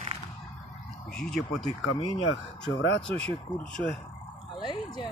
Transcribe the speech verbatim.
Idzie po tych kamieniach, przewraca się, kurczę. Ale idzie.